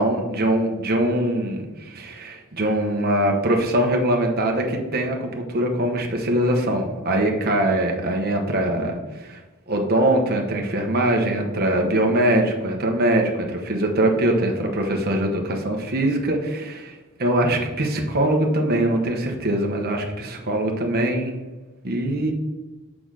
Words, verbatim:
de, um, de, um, de uma profissão regulamentada que tem a acupuntura como especialização. Aí, cai, aí entra odonto, entra enfermagem, entra biomédico, entra médico, entra fisioterapeuta, entra professor de educação física. Eu acho que psicólogo também, eu não tenho certeza, mas eu acho que psicólogo também. E